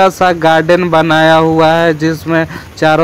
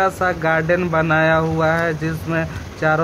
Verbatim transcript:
सा गार्डन बनाया हुआ है जिसमें चारों